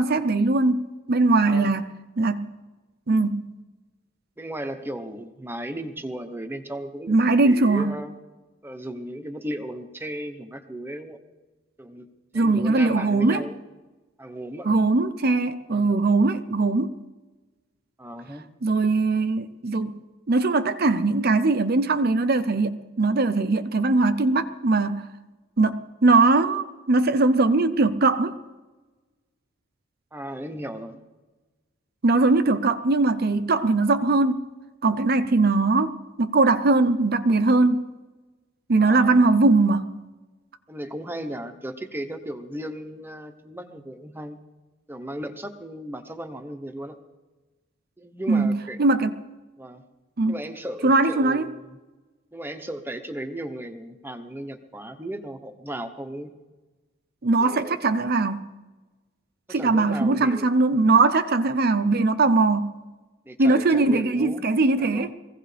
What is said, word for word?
concept đấy luôn. Bên ngoài à. là là ừ. Bên ngoài là kiểu mái đình chùa, rồi bên trong cũng mái đình chùa uh, dùng những cái vật liệu bằng tre của các thứ ấy, đúng không? Dùng, dùng những cái vật liệu gốm ấy. À, gốm ạ. Gốm, tre, ừ, gốm ấy, gốm. À, rồi dùng, nói chung là tất cả những cái gì ở bên trong đấy nó đều thể hiện, nó đều thể hiện cái văn hóa Kinh Bắc mà nó nó, nó sẽ giống giống như kiểu cộng ấy. À, em hiểu rồi. Nó giống như kiểu cộng, nhưng mà cái cộng thì nó rộng hơn, còn cái này thì nó nó cô đặc hơn, đặc biệt hơn, vì nó là văn hóa vùng mà. Em thấy cũng hay nhỉ, kiểu thiết kế theo kiểu riêng Kinh Bắc thì cũng hay, kiểu mang đậm sắc bản sắc văn hóa người Việt luôn á. Nhưng mà ừ. cái... nhưng mà cái và... ừ. nhưng mà em sợ chú nói đi chú nói đi nhưng mà em sợ tại chỗ đấy nhiều người Hàn người Nhật quá, không biết là họ vào không. Nó sẽ chắc chắn sẽ vào, chị đảm bảo chú một trăm phần trăm luôn, nó chắc chắn sẽ vào vì nó tò mò, vì nó chưa nhìn thấy cái gì, cái gì như thế.